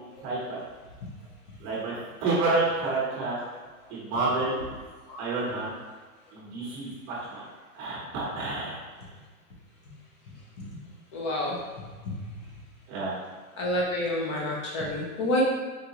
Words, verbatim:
cycle. Like my favorite character in Marvel, Iron Man, in D C, Batman. Wow, Yeah. I like that your mind actually. But why